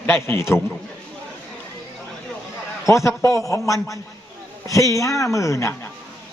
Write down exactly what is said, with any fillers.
ได้สี่ถุงโฮสโปของมันสี่ห้าหมื่นอ่ะ